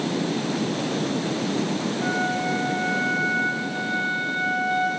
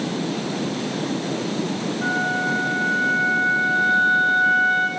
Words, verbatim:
(no speech)